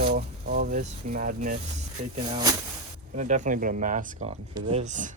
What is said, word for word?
So all this madness taken out. I'm gonna definitely put a mask on for this.